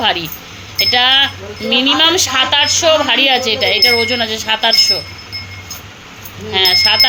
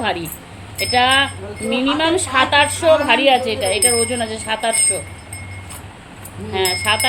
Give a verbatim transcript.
ভারী, এটা মিনিমাম সাত আটশো ভারী আছে, এটা এটার ওজন আছে সাত আটশো। হ্যাঁ সাত